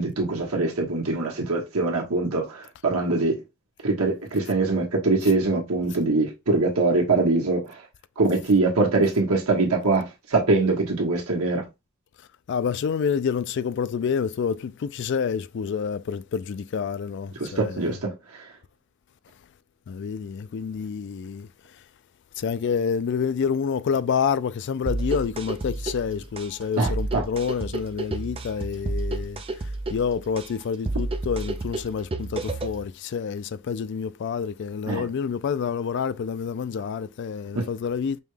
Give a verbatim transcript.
E tu cosa faresti appunto in una situazione, appunto, parlando di cristianesimo e cattolicesimo, appunto, di purgatorio e paradiso, come ti apporteresti in questa vita qua, sapendo che tutto questo è vero? Ah, ma se uno viene a dire non ti sei comportato bene, tu, tu- tu chi sei, scusa, per, per giudicare, no? Giusto, Cioè, giusto. eh, vedi, e quindi c'è anche, me ne viene a dire uno con la barba che sembra Dio, dico, ma te chi sei, scusa, sei essere un padrone, sei nella mia vita e io ho provato di fare di tutto e tu non sei mai spuntato fuori, chi sei? Sei peggio di mio padre, che almeno mio padre andava a lavorare per darmi da mangiare, te hai fatto la vita.